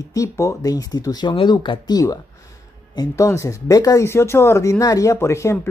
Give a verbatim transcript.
tipo de institución educativa. Entonces, beca dieciocho ordinaria, por ejemplo,